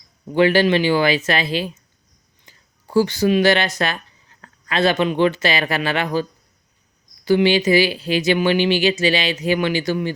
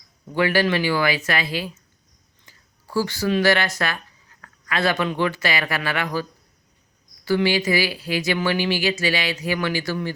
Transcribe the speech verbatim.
Golden मनी ओवायचा आहे. खूप सुंदर असा आज आपण गोट तयार करणार आहोत. तुम्ही इथे हे जे मणी मी घेतलेले आहेत हे मणी तुम्ही